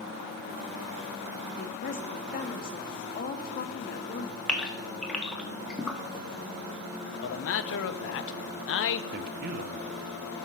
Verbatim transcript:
For the matter of that, I think you